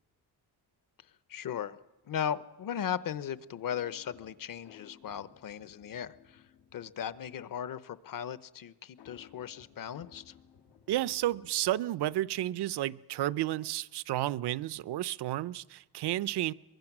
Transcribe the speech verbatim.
Sure. Now, what happens if the weather suddenly changes while the plane is in the air? Does that make it harder for pilots to keep those forces balanced? Yeah, so sudden weather changes like turbulence, strong winds, or storms can change